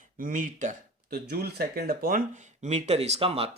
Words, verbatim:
metre, तो joule second upon metre इसका मात्रक